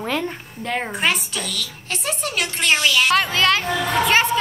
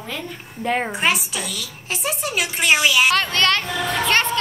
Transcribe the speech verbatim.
When there. Christy, is this a nuclear reactor? Right, we got just got